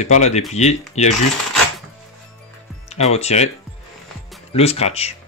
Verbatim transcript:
pas la déplier, il y a juste à retirer le scratch.